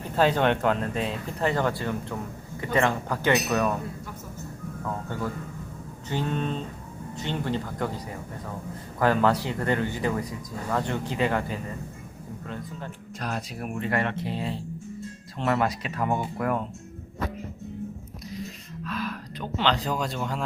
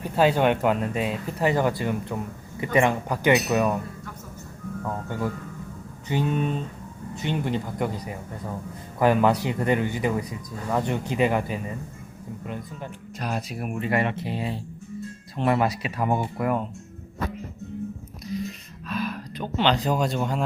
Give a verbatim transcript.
피타이저가 이렇게 왔는데 피타이저가 지금 좀 그때랑 없어. 바뀌어 있고요. 네, 없어 없어. 어 그리고 주인 주인분이 바뀌어 계세요. 그래서 과연 맛이 그대로 유지되고 있을지 아주 기대가 되는 그런 순간입니다. 자, 지금 우리가 이렇게 정말 맛있게 다 먹었고요. 아, 조금 아쉬워가지고 하나